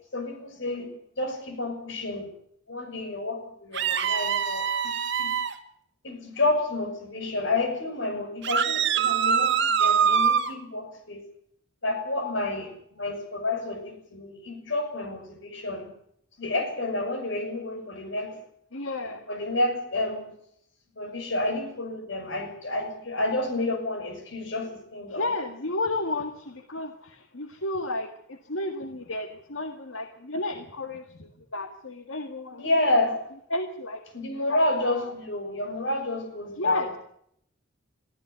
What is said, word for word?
Some people say just keep on pushing. One day your work will be recognized, or it, it, it drops motivation. I feel my mo- if I feel if I'm in office um, in native workspace, like what my my supervisor did to me, it dropped my motivation to the extent that when they were even going for the next Yeah. for the next um supervision, I didn't follow them. I, I, I just made up one excuse just to stay in the Yes, office. you wouldn't want to because you feel like it's not even needed. It's not even like you're not encouraged to do that, so you don't even want to do it. Yes, You tend to like the morale just hibernate. low. Your morale just goes Yes, down.